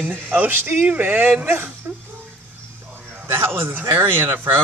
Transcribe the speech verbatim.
Oh, Steven! That was very inappropriate.